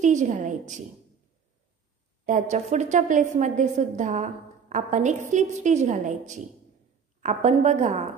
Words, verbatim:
Stitch घालायची। त्याच्या पुढच्या प्लेसमध्ये सुद्धा आपण एक स्लिप स्टिच घालायची। आपण बघा